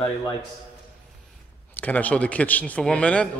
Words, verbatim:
Everybody likes. Can I show the kitchen for one minute?